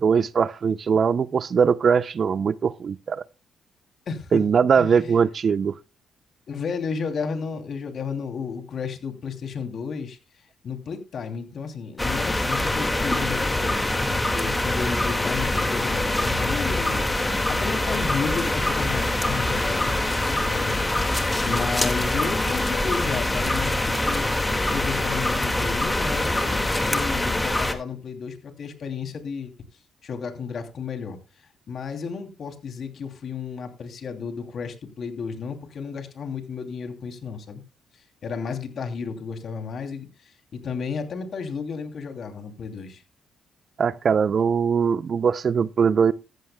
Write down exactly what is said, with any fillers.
dois pra frente lá, eu não considero Crash, não. É muito ruim, cara. Tem nada a ver com o antigo. Velho, eu jogava no, eu jogava no o, o Crash do PlayStation dois no Playtime. Então, assim, não era lá no Play dois para ter a experiência de jogar com gráfico melhor. Mas eu não posso dizer que eu fui um apreciador do Crash do Play dois, não, porque eu não gastava muito meu dinheiro com isso, não, sabe? Era mais Guitar Hero que eu gostava mais e, e também até Metal Slug eu lembro que eu jogava no Play dois. Ah, cara, não, não gostei do Play dois.